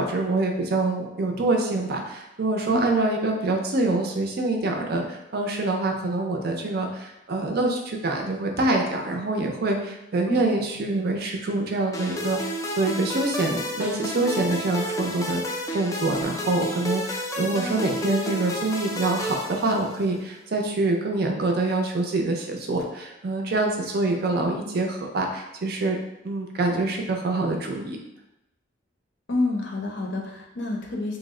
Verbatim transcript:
导致我也比较有惰性吧。如果说按照一个比较自由随性一点儿的方式的话，可能我的这个，呃，乐趣感就会大一点儿，然后也会，呃，愿意去维持住这样的一个做一个休闲类似休闲的这样创作的动作。然后可能如果说哪天这个精力比较好的话，我可以再去更严格地要求自己的写作，呃，这样子做一个劳逸结合吧，其实，嗯，感觉是一个很好的主意。嗯，好的好的，那特别